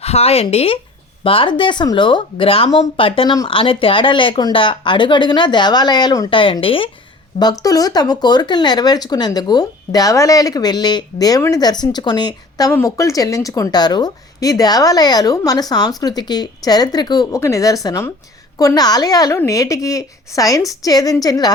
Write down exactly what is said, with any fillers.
Hi అండి. భారతదేశంలో గ్రామం పట్టణం అనే తేడా లేకుండా అడుగడుగునా దేవాలయాలు ఉంటాయండి. భక్తులు తమ కోరికలు నెరవేర్చుకునేందుకు దేవాలయాలకు వెళ్ళి దేవుని దర్శించుకొని తమ మొక్కులు చెల్లించుకుంటారు. ఈ దేవాలయాలు మన సంస్కృతికి చరిత్రకు ఒక నిదర్శనం. కొన్ని ఆలయాలు నేటికి సైన్స్ ఛేదించని